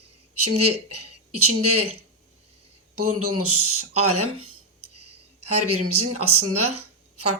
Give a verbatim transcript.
Şimdi içinde bulunduğumuz alem her birimizin aslında farklı